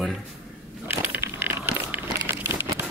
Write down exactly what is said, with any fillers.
one.